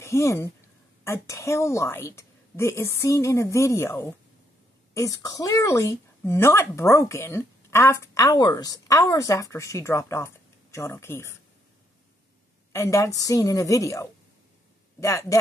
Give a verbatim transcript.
pin a tail light that is seen in a video is clearly not broken after hours, hours after she dropped off John O'Keefe. And that's seen in a video. That, that